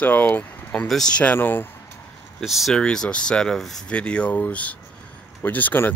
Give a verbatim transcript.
So on this channel, this series or set of videos, we're just gonna